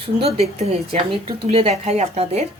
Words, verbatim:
সুন্দর দেখতে হয়েছে। আমি একটু তুলে দেখাই আপনাদের।